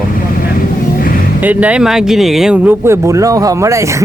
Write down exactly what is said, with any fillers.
เฮ็ดได้มากินนี่ก็ยังลุกไปบุญแล้วเขาไม่ได้